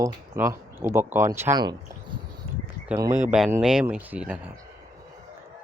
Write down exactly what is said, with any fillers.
เนาะอุปกรณ์ช่างเครื่องมือแบรนด์เนมอีกสีนะครับ